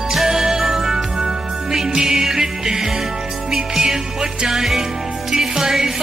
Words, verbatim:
เธอไม่มีฤทธิ์เดชมีเพียงหัวใจที่ไฟ